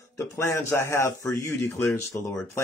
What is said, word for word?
the plans I have for you, declares the Lord.